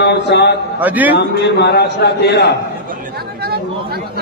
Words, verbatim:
सात महाराष्ट्र तेरह।